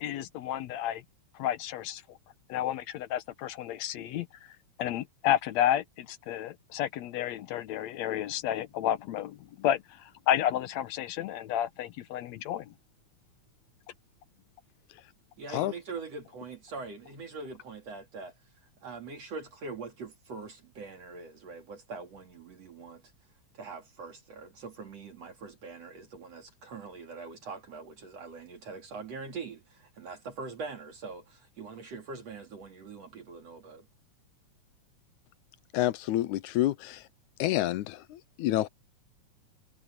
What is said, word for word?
is the one that I provide services for. And I want to make sure that that's the first one they see. And then after that, it's the secondary and tertiary areas that I want to promote. But I, I love this conversation, and uh, thank you for letting me join. Yeah, huh? He makes a really good point. Sorry, he makes a really good point that uh, uh, make sure it's clear what your first banner is, right? What's that one you really want to have first there? So for me, my first banner is the one that's currently that I always talk about, which is I land you TEDx Talk guaranteed, and that's the first banner. So you want to make sure your first banner is the one you really want people to know about. Absolutely true. And, you know,